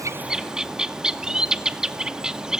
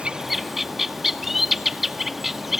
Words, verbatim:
(no speech)